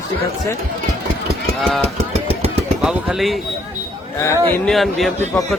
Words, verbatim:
ঠিক আছে বাবুখালী ইউনিয়ন বিএনপির পক্ষ